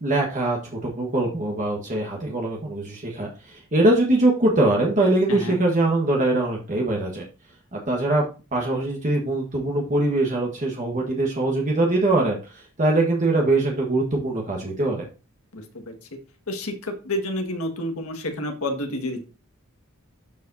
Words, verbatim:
লেখা, ছোট প্রকল্প বা হচ্ছে হাতে কলমে কোনো কিছু শেখা, এটা যদি যোগ করতে পারেন তাহলে কিন্তু হ্যাঁ, শেখার যে আনন্দটা এটা অনেকটাই বেড়ে যায়। আর তাছাড়া পাশাপাশি যদি বন্ধুত্বপূর্ণ পরিবেশ আর হচ্ছে সহপাঠীদের সহযোগিতা দিতে পারেন, তাহলে কিন্তু এটা বেশ একটা গুরুত্বপূর্ণ কাজ হইতে পারে। বুঝতে পারছি। তো শিক্ষকদের জন্য কি নতুন কোনো শেখানোর পদ্ধতি যদি